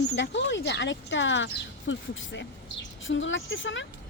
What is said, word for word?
দেখো এই যে আরেকটা ফুল ফুটছে, সুন্দর লাগতেছে না?